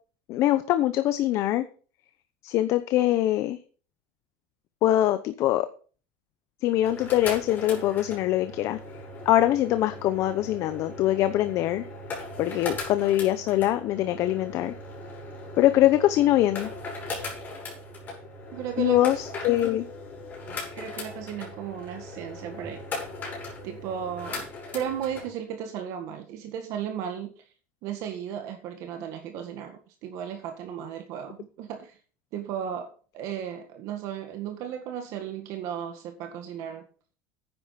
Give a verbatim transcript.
Me gusta mucho cocinar. Siento que puedo, tipo, si miro un tutorial, siento que puedo cocinar lo que quiera. Ahora me siento más cómoda cocinando. Tuve que aprender porque cuando vivía sola me tenía que alimentar. Pero creo que cocino bien. Creo que ¿Y la, vos? Eh, creo que la cocina es como una ciencia para ahí. Tipo, pero es muy difícil que te salga mal. Y si te sale mal de seguido es porque no tenés que cocinar más. Tipo, alejate nomás del juego. Tipo, eh, no sé, nunca le conocí a alguien que no sepa cocinar